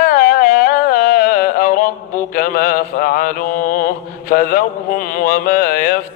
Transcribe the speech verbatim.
ربك ما فعلوه فذرهم وما يفترون.